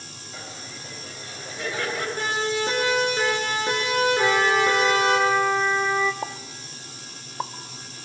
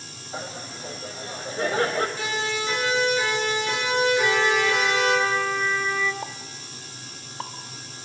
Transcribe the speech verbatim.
(no speech)